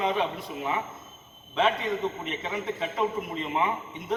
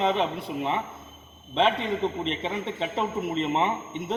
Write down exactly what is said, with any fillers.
அப்படின்னு சொல்லலாம். பேட்டரியில் இருக்கக்கூடிய கரண்ட்டு கட் அவுட் மூலியமாக இந்த